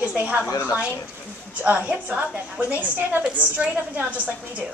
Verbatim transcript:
Because they have a high uh, hip drop. When they stand up, it's straight up and down just like we do.